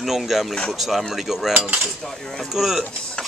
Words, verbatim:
Non-gambling books I haven't really got round to. I've got a